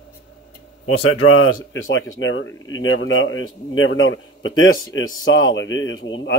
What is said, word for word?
Once that dries, it's like it's never, you never know, it's never known it. But this is solid. It is, well, I